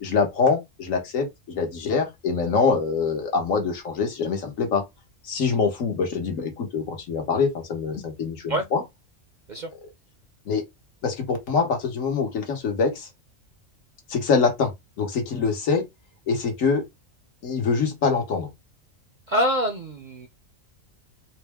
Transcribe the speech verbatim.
Je la prends, je l'accepte, je la digère et maintenant, heu, à moi de changer si jamais ça me plaît pas. Si je m'en fous, bah, je te dis: «Bah, écoute, heu, continue à parler, enfin ça me ça me fait ni chaud ni Ouais, froid». bien sûr. Mais parce que pour moi, à partir du moment où quelqu'un se vexe, c'est que ça l'atteint. Donc c'est qu'il le sait et c'est qu'il veut juste pas l'entendre. Ah, mmh